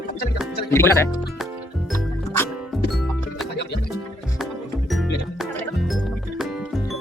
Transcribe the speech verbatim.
Hindi ko na sir.